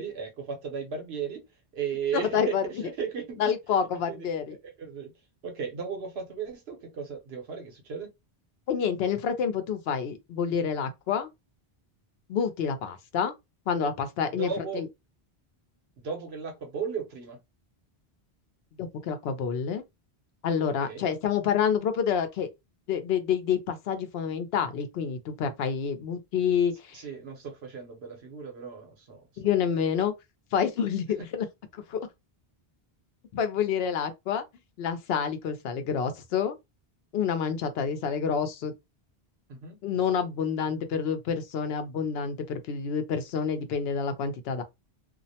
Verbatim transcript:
ecco, fatta dai barbieri. E, no, dai barbieri. e quindi... Dal cuoco barbieri. Così. Ok, dopo che ho fatto questo, che cosa devo fare? Che succede? E niente, nel frattempo tu fai bollire l'acqua, butti la pasta, quando la pasta... Dopo, nel frattempo... dopo che l'acqua bolle o prima? Dopo che l'acqua bolle. Allora, okay. Cioè, stiamo parlando proprio della, che, de, de, de, dei passaggi fondamentali, quindi tu fai, butti... Sì, non sto facendo bella figura, però so, so. Io nemmeno. Fai bollire l'acqua, fai bollire l'acqua, la sali col sale grosso, una manciata di sale grosso, uh-huh. non abbondante per due persone, abbondante per più di due persone, dipende dalla quantità